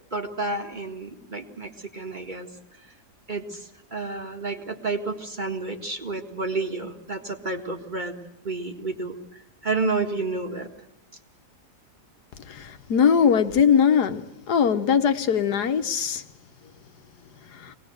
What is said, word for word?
torta in like Mexican, I guess. It's uh, like a type of sandwich with bolillo. That's a type of bread we we do. I don't know if you knew that. No, I did not. Oh, that's actually nice.